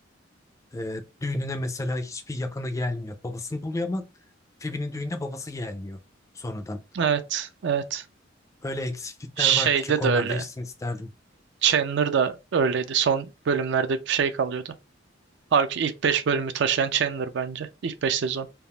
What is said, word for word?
E, düğününe mesela hiçbir yakını gelmiyor. Babasını buluyor ama Phoebe'nin düğününe babası gelmiyor sonradan. Evet, evet. Böyle eksiklikler var. Bir tek Şeyde de onlar öyle. değişsin isterdim. Chandler da öyleydi. Son bölümlerde bir şey kalıyordu. Halbuki ilk beş bölümü taşıyan Chandler bence. İlk beş sezon.